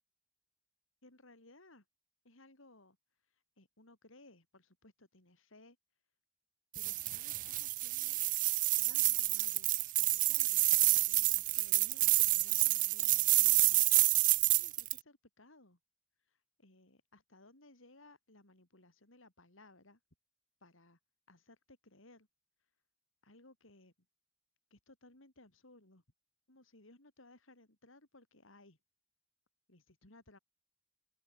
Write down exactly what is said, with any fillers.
Y en realidad es algo, eh, uno cree, por supuesto tiene fe, pero si no le estás haciendo daño a nadie, al contrario, estás haciendo un acto de bien, salvando la vida de alguien, no tiene por qué ser pecado. Eh, ¿hasta dónde llega la manipulación de la palabra para hacerte creer algo que, que es totalmente absurdo? Como si Dios no te va a dejar entrar porque, ay, le hiciste una trampa.